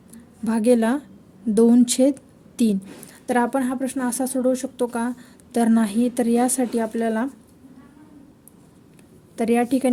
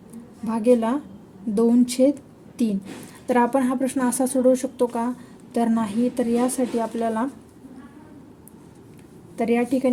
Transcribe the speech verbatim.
भागेला दोन छेद तीन. तर आपण हा प्रश्न असा सोडवू शकतो का? तर नाही. तर यासाठी आपल्याला तर या ठिकाणी